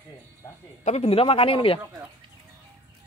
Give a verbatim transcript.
Tapi bendina makane ngono ya.